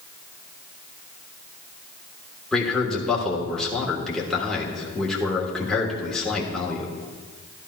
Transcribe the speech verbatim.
Great herds of buffalo were slaughtered to get the hides, which were of comparatively slight value.